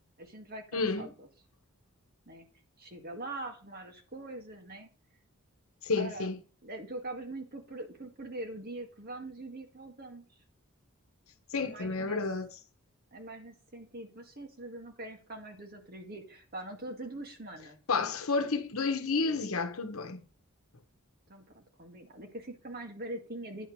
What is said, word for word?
A gente vai cansá-las, né? Chega lá, arrumar as coisas, né? Sim, Ora, sim. Tu acabas muito por, por perder o dia que vamos e o dia que voltamos. Sim, é também é verdade. Nesse, é mais nesse sentido. Vocês não querem ficar mais dois ou três dias? Pá, não estou a dizer duas semanas. Pá, se for tipo dois dias, já, tudo bem. Então pronto, combinado. É que assim fica mais baratinha de